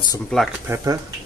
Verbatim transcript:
Some black pepper.